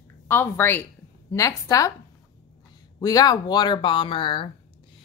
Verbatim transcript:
All right, next up, we got Water Bomber.